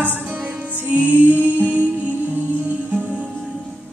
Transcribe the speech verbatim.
possibility.